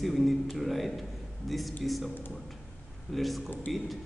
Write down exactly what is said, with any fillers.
we need to write this piece of code. Let's copy it